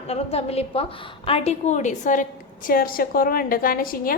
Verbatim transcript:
തമ്മിലിപ്പോൾ അടികൂടി സ്വര ചേർച്ച കുറവുണ്ട്. കാരണം വെച്ച് കഴിഞ്ഞാൽ